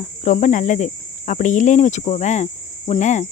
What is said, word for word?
ரொம்ப நல்லது. அப்படி இல்லைன்னு வச்சுக்கோவேன், உன்னை